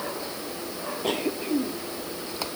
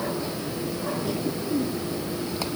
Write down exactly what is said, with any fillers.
(no speech)